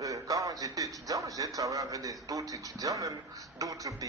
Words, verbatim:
Euh, quand j'étais étudiant, j'ai travaillé avec d'autres étudiants, même d'autres pays.